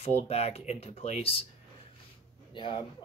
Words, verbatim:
fold back into place. Yeah,